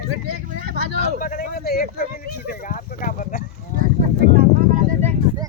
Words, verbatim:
एक मिनट भाजो आपका नहीं तो एक मिनट छूटेगा आपको क्या पता